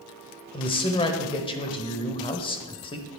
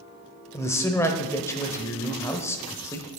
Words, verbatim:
And the sooner I can get you into your new house, complete